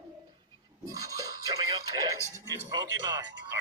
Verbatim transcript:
Coming up next, it's Pokemon.